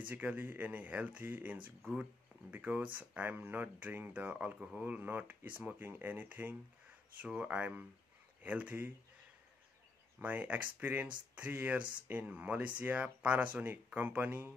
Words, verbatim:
Physically and healthy is good because I'm not drink the alcohol, not smoking anything, so I'm healthy. My experience three years in Malaysia, Panasonic company.